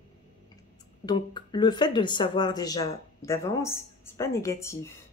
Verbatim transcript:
Donc, le fait de le savoir déjà d'avance, c'est pas négatif.